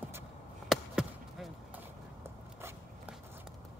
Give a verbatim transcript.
Hey.